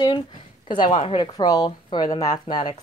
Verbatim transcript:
soon, because I want her to crawl for the mathematics